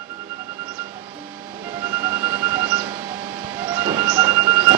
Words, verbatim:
(no speech)